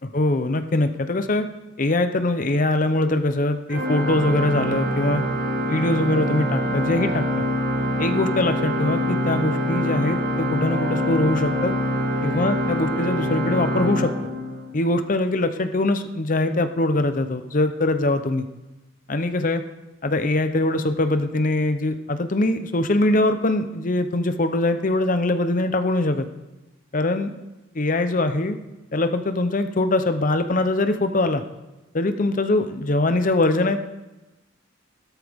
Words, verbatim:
हो, नक्की, नक्की. आता कसं एआय तर म्हणजे एआय आल्यामुळे तर कसं ते फोटोज वगैरे झालं किंवा व्हिडिओज वगैरे तुम्ही टाकता, जेही टाकता. एक गोष्ट लक्षात ठेवा, की त्या गोष्टी ज्या आहेत त्या कुठे ना कुठे स्टोअर होऊ शकतात किंवा त्या गोष्टीचा दुसरीकडे वापर होऊ शकतो. ही गोष्ट नक्की लक्षात ठेवूनच जे आहे ते अपलोड करत जातो ज करत जावा तुम्ही. आणि कसं आहे, आता एआय तर एवढ्या सोप्या पद्धतीने जे आता तुम्ही सोशल मीडियावर पण जे तुमचे फोटोज आहेत ते एवढ्या चांगल्या पद्धतीने टाकू नाही शकत. कारण एआय जो आहे त्याला फक्त तुमचा एक छोटासा बालपणाचा जरी फोटो आला, तरी तुमचा जो जवानीचा व्हर्जन आहे